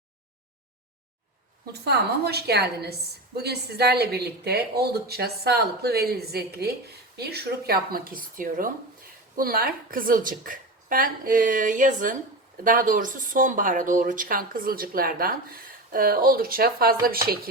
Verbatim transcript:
Mutfağıma hoş geldiniz. Bugün sizlerle birlikte oldukça sağlıklı ve lezzetli bir şurup yapmak istiyorum. Bunlar kızılcık. Ben e, yazın, daha doğrusu sonbahara doğru çıkan kızılcıklardan e, oldukça fazla bir şekilde